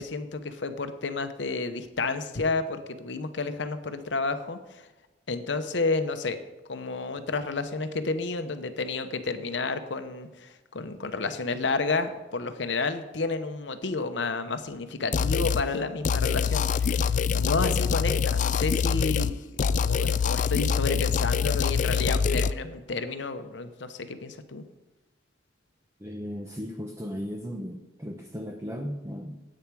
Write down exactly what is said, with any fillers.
siento que fue por temas de distancia, porque tuvimos que alejarnos por el trabajo. Entonces, no sé, como otras relaciones que he tenido, en donde he tenido que terminar con, con, con relaciones largas, por lo general tienen un motivo más, más significativo para la misma relación. No así con esta. No sé si o, o estoy sobrepensándolo y en realidad un término es un término. No sé qué piensas tú. Eh, sí, justo ahí es donde creo que está la clave, ¿no?